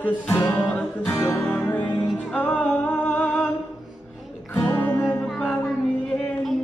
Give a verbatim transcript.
The star, the star range on. The cold never bothered me anymore.